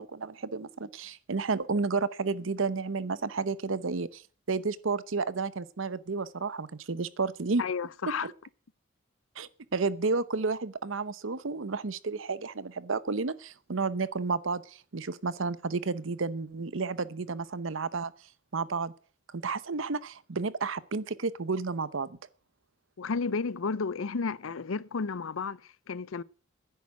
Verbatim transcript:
كنا بنحب مثلا ان احنا نقوم نجرب حاجه جديده، نعمل مثلا حاجه كده زي زي ديش بارتي بقى. زمان كان اسمها غديوه، صراحه ما كانش في ديش بارتي دي. ايوه صح. غديوه كل واحد بقى معاه مصروفه، ونروح نشتري حاجه احنا بنحبها كلنا، ونقعد ناكل مع بعض، نشوف مثلا حديقه جديده، لعبه جديده مثلا نلعبها مع بعض. كنت حاسه ان احنا بنبقى حابين فكره وجودنا مع بعض. وخلي بالك برضو احنا غير كنا مع بعض، كانت لما